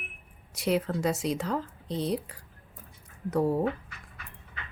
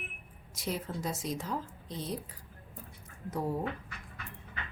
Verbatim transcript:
छः फंदा सीधा, एक दो